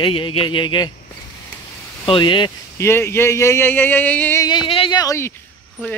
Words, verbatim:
ये ये ये ये ये और ये ये ये ये ये ये ये ये ये ये ये